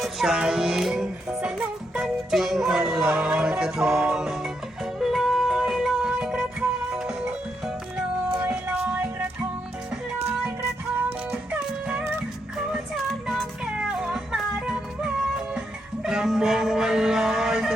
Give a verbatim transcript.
ชายหญิงสนุกกันจริงวันลอยกระทงลอยลอยกระทงลอยลอยกระทงลอยกระทงกันแล้วขอเชิญน้องแก้วออกมารำวงรำวงวันลอย